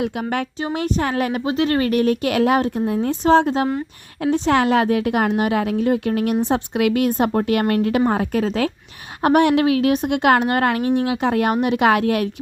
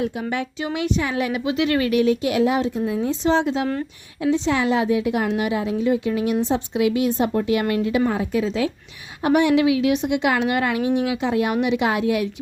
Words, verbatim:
Welcome back to my channel. എൻ്റെ പുതിയൊരു വീഡിയോയിലേക്ക് എല്ലാവർക്കും തന്നെ സ്വാഗതം. എൻ്റെ ചാനൽ ആദ്യമായിട്ട് കാണുന്നവരാരെങ്കിലും ഒക്കെ ഉണ്ടെങ്കിൽ ഒന്ന് സബ്സ്ക്രൈബ് ചെയ്ത് സപ്പോർട്ട് ചെയ്യാൻ വേണ്ടിയിട്ട് മറക്കരുതേ. അപ്പോൾ എൻ്റെ വീഡിയോസൊക്കെ കാണുന്നവരാണെങ്കിൽ നിങ്ങൾക്ക് അറിയാവുന്ന ഒരു കാര്യമായിരിക്കും.